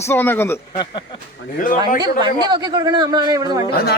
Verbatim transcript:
വന്നേക്കുന്നത് വണ്ടി നോക്കി കൊടുക്കണ നമ്മളാണ് ഇവിടെ വണ്ടി